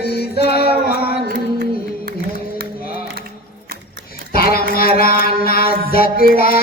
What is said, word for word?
जवानी है तारा मारा ना झगड़ा